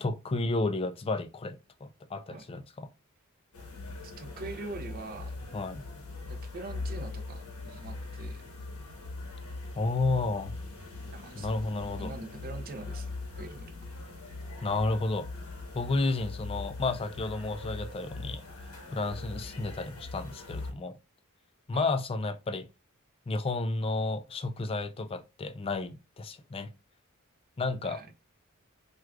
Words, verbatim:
得意料理がズバリこれとかってあったりするんですか？得意料理は、はい、ペペロンチーノとかハマって。ああ、なるほどなるほど。なんでペペロンチーノです。得意料理。なるほど。僕自身そのまあ先ほど申し上げたようにフランスに住んでたりもしたんですけれども、まあそのやっぱり日本の食材とかってないですよね。なんかはい。